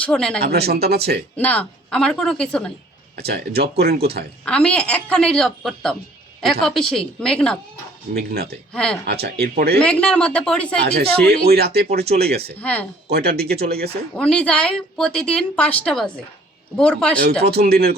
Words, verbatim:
শোনে না। আপনার সন্তান আছে? না, আমার কোনো কিছু নাই। আচ্ছা, জব করেন কোথায়? আমি একখানেই জব করতাম, এক অফিসেই, মেঘনাথ। মেঘনাতে? হ্যাঁ। আচ্ছা, এরপরে মেঘনার মধ্যে পরিচয় দিয়েছে। আচ্ছা, সে ওই রাতে পরে চলে গেছে? হ্যাঁ। কয়টার দিকে চলে গেছে? উনি যায় প্রতিদিন পাঁচটা বাজে, ভোর পাঁচটা, প্রথম দিনের